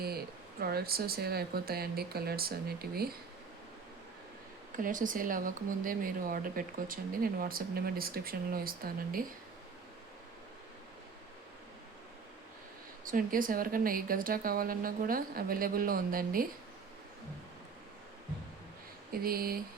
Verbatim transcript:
Products sale అయిపోతాయండి. Colours అనేటివి colours sale అవ్వకముందే మీరు ఆర్డర్ పెట్టుకోవచ్చండి. నేను వాట్సాప్ నెంబర్ డిస్క్రిప్షన్లో ఇస్తానండి. సో ఇన్ కేస్ ఎవరికైనా ఈ గజరా కావాలన్నా కూడా అవైలబుల్లో ఉందండి. ఇది